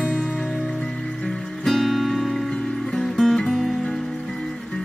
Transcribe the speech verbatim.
(no speech)